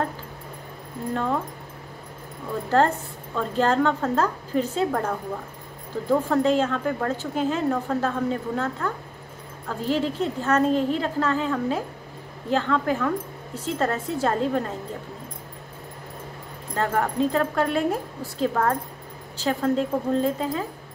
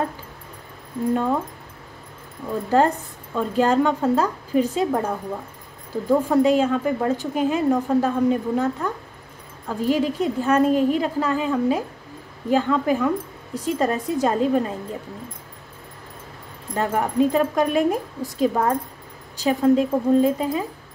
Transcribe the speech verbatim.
आठ, नौ और दस और ग्यारहवां फंदा फिर से बड़ा हुआ। तो दो फंदे यहाँ पे बढ़ चुके हैं, नौ फंदा हमने बुना था। अब ये देखिए, ध्यान यही रखना है, हमने यहाँ पे हम इसी तरह से जाली बनाएंगे अपनी। धागा अपनी तरफ कर लेंगे, उसके बाद छह फंदे को बुन लेते हैं।